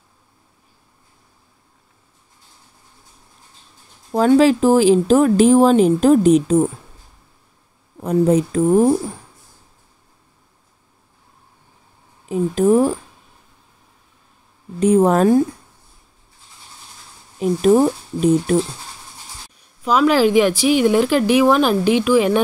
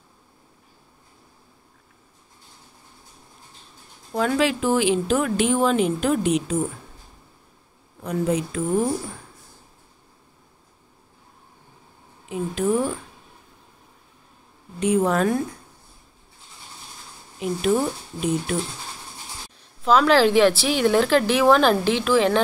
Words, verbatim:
one by two into d one into d two. one by two into d one into d two. Formula எழுதியாச்சு. இதில் இருக்க d one and d two என்ன